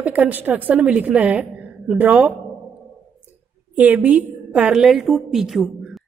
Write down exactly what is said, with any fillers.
Construction में लिखना है draw A B parallel to P Q.